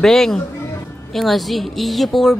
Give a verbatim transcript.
Beng. Ya gak sih? Iya power